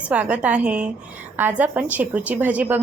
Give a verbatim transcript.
स्वागत आहे। आज आपण शेपूची भाजी बघ